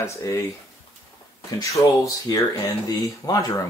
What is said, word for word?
has a controls here in the laundry room.